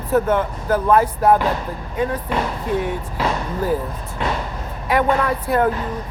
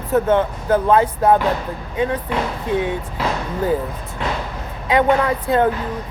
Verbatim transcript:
to the, the lifestyle that the inner city kids lived. And when I tell you